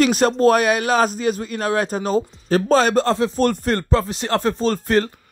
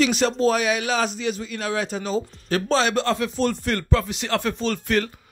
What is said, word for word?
think say boy I last days we in a right now. The Bible have to fulfill, prophecy have to fulfill.